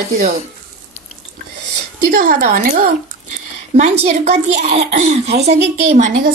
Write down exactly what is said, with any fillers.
तितो तितो छ त भनेको मान्छेहरु कति खाइसके के भनेको